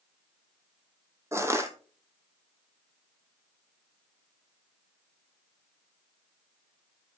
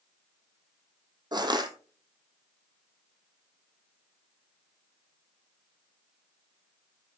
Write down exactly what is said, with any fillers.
(no speech)